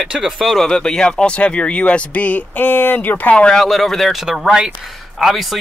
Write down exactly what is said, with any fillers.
I took a photo of it, but you have also have your U S B and your power outlet over there to the right. Obviously,